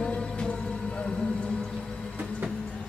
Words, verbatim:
(no speech)